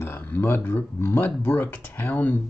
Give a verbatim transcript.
The Mud, Mudbrook Town